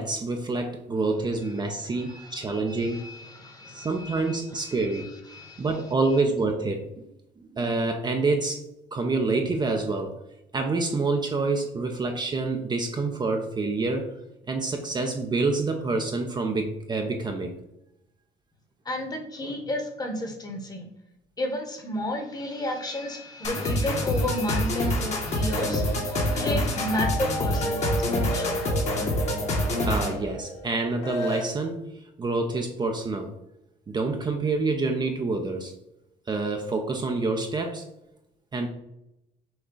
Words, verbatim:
Let's reflect growth is messy, challenging, sometimes scary, but always worth it. Uh, and it's cumulative as well. Every small choice, reflection, discomfort, failure, and success builds the person from be- uh, becoming. And the key is consistency. Even small daily actions repeated over months and years create massive personal transformation. Ah, yes. Another lesson, growth is personal. Don't compare your journey to others. Uh, focus on your steps and